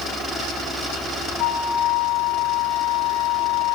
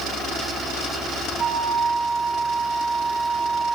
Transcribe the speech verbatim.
(no speech)